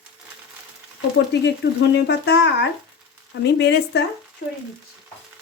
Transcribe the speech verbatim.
ওপর থেকে একটু ধনে পাতা আর আমি বেরেস্তা ছড়িয়ে দিচ্ছি।